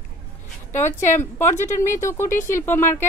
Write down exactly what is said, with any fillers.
এটা হচ্ছে পর্যটন মিত্র কুটির শিল্প মার্কেট।